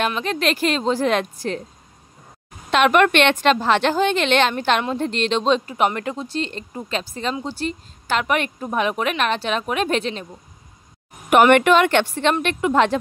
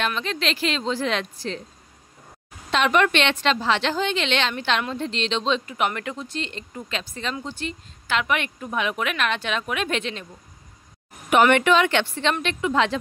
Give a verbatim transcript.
আমাকে দেখেই বোঝা যাচ্ছে। তারপর পেঁয়াজটা ভাজা হয়ে গেলে আমি তার মধ্যে দিয়ে দেবো একটু টমেটো কুচি, একটু ক্যাপসিকাম কুচি, তারপর একটু ভালো করে নাড়াচাড়া করে ভেজে নেব। টমেটো আর ক্যাপসিকামটা একটু ভাজা